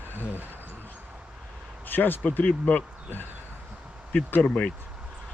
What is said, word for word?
Зараз потрібно підкормити.